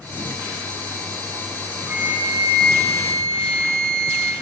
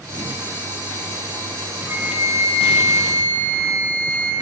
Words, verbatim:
(no speech)